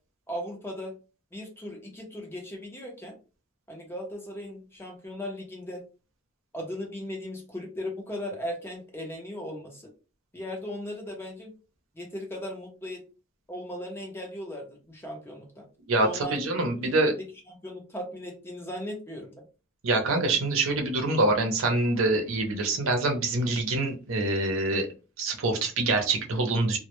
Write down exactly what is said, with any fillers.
Avrupa'da bir tur, iki tur geçebiliyorken hani Galatasaray'ın Şampiyonlar Ligi'nde adını bilmediğimiz kulüplere bu kadar erken eleniyor olması bir yerde onları da bence yeteri kadar mutlu et, olmalarını engelliyorlardır bu şampiyonluktan. Ya tabii Onlar canım, bir de ligdeki şampiyonluk tatmin ettiğini zannetmiyorum ben. ya kanka şimdi şöyle bir durum da var. Hani sen de iyi bilirsin. Ben zaten bizim ligin e, sportif bir gerçekliği olduğunu